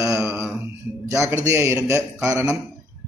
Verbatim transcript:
ஜாக்கிரதையாக இருங்க. காரணம்